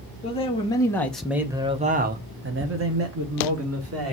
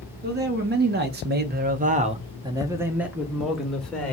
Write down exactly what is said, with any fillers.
So there were many knights made their avow, and ever they met with Morgan le Fay.